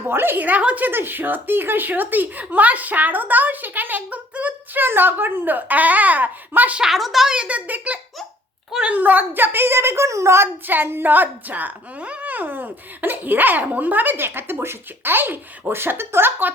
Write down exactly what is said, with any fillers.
বলে এরা হচ্ছে তো সতী গো সতী। মা শারদাও সেখানে একদম তুচ্ছ নগণ্য। হ্যাঁ, মা শারদাও এদের দেখলে করে লজ্জা পেয়ে যাবে গো, লজ্জা লজ্জা। হুম, মানে এরা এমনভাবে দেখাতে বসেছে, এই ওর সাথে তোরা